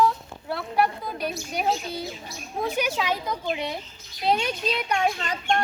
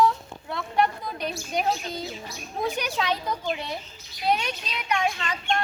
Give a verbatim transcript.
রক্তাক্ত দেহটি ক্রুশে শায়িত করে পেরেক দিয়ে তার হাত